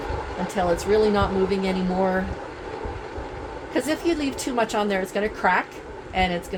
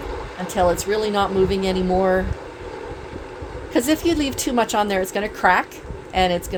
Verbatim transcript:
until it's really not moving anymore. Because if you leave too much on there, it's going to crack and it's going